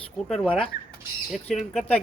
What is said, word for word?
સ્કૂટરવાળા accident કરતા